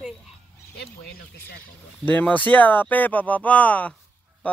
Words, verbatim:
Qué bueno que sea con huevo. Demasiada pepa, papá.